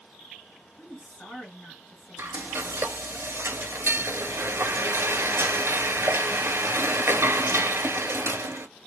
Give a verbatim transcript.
I'm sorry not to say that.